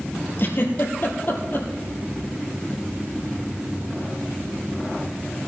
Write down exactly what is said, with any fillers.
(no speech)